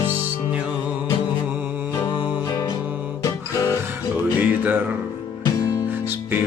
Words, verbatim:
пісню. Вітер